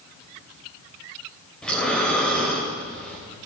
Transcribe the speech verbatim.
(no speech)